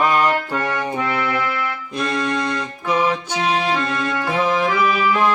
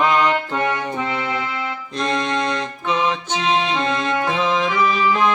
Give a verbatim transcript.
तो एक